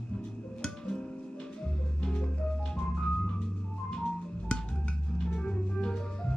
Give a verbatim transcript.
(no speech)